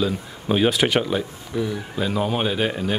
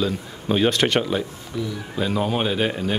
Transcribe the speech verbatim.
No, you just stretch out like, mm. like normal like that, and then